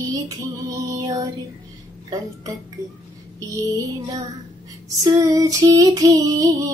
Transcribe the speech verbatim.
थी और कल तक ये ना सूझी थी।